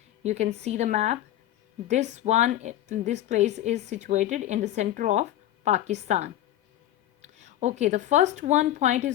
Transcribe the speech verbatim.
You can see the map. This one, this place is situated in the center of Pakistan. Okay, the first one point is